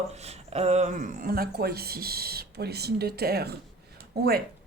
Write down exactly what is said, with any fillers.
Euh, on a quoi ici pour les signes de terre? Ouais,